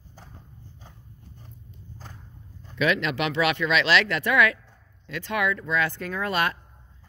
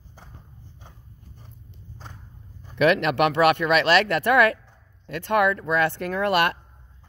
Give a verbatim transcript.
Good. Now bump her off your right leg. That's all right. It's hard. We're asking her a lot.